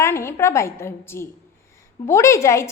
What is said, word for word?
ପାଣି ପ୍ରବାହିତ ହେଉଛି। ବୁଡ଼ି ଯାଇଛି